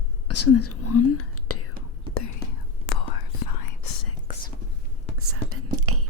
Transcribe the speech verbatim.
So there's one, two, three, four, five, six, seven, eight.